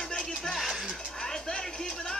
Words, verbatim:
Make it fast. I better keep it up.